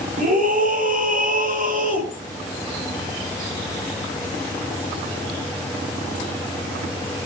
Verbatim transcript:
(no speech)